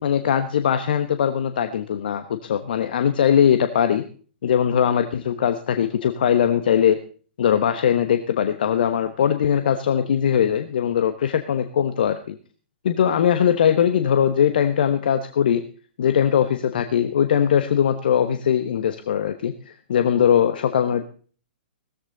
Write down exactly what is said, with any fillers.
মানে কাজ যে বাসায় আনতে পারবো না তা কিন্তু না, বুঝছো? মানে আমি চাইলে এটা পারি। যেমন ধরো আমার কিছু কাজ থাকে, কিছু ফাইল আমি চাইলে ধরো বাসায় এনে দেখতে পারি, তাহলে আমার পরের দিনের কাজটা অনেক ইজি হয়ে যায়, যেমন ধরো প্রেশারটা অনেক কমতো আর কি। কিন্তু আমি আসলে ট্রাই করি কি, ধরো যে টাইমটা আমি কাজ করি, যে টাইমটা অফিসে থাকি, ওই টাইমটা শুধুমাত্র অফিসেই ইনভেস্ট করার আর কি। যেমন ধরো সকাল নয়